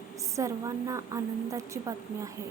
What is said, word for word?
सर्वांना आनंदाची बातमी आहे.